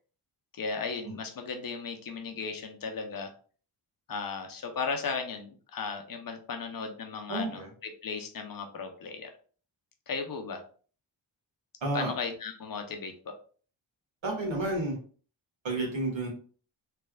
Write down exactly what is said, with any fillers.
Kaya ayun, mas maganda yung may communication talaga. Ah, so para sa'kin yun, ah, yung ma panonood ng mga ano, Okey. replays ng mga pro player. Kayo po ba? Paano Ah kayo namo-motivate po? Sa'kin naman, pagdating dun